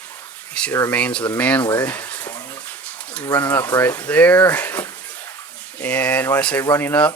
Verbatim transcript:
You see the remains of the manway running up right there. And when I say running up,